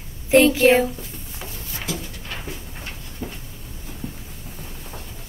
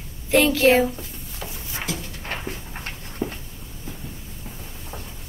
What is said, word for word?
Thank you.